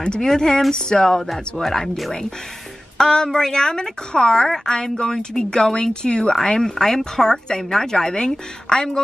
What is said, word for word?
to be with him, so that's what I'm doing. Um, right now I'm in a car. I'm going to be going to, I'm, I am parked, I'm not driving. I'm going